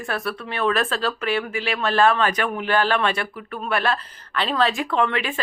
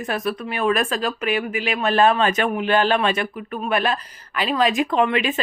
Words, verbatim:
असं तुम्ही एवढं सगळं प्रेम दिले मला, माझ्या मुलाला, माझ्या कुटुंबाला आणि माझी कॉमेडी